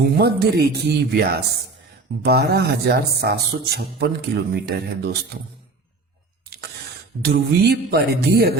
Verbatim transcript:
भूमध्य रेखीय व्यास बारह हजार सात सौ छप्पन किलोमीटर है दोस्तों। ध्रुवीय परिधि अगर